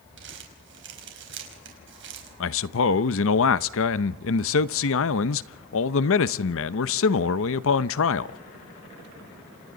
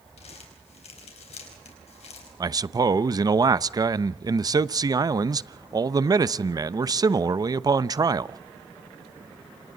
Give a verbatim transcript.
I suppose in Alaska and in the South Sea Islands, all the medicine men were similarly upon trial.